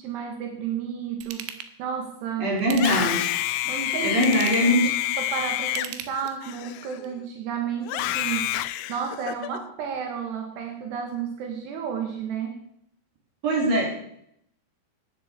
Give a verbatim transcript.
mais deprimido. Nossa. É verdade. Não tem é verdade. A gente for parar pra pensar, as coisas antigamente, assim, nossa, era uma pérola perto das músicas de hoje, né? Pois é.